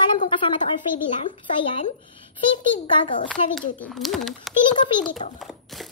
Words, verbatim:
Alam kung kasama to or freebie lang. So, ayan. Safety goggles, heavy duty. Hmm. Feeling ko freebie to.